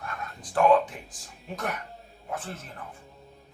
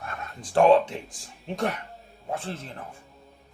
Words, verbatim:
Install updates. Okay. Watch easy enough.